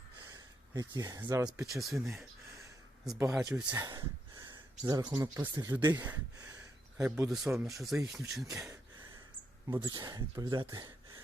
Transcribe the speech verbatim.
які зараз під час війни збагачуються за рахунок простих людей. Хай буде соромно, що за їхні вчинки будуть відповідати